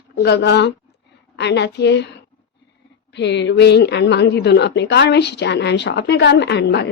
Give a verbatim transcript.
Gaga and S ये, फिर wing and मांगजी दोनों अपने कार में, शिचान एंड शाओ अपने कार में, एंड